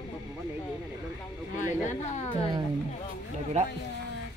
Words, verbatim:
Rồi, lớn thôi. Đây rồi đó.